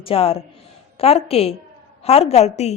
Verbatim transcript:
ਵਿਚਾਰ ਕਰਕੇ ਹਰ ਗਲਤੀ